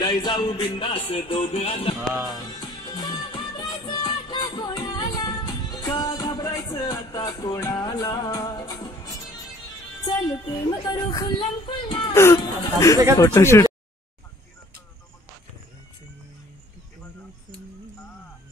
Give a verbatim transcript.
जाऊ बिंदास दोघं आता का घाबरायचं आता कोणाला चल प्रेम करू फुल्लम फुल्ला फोटोशूट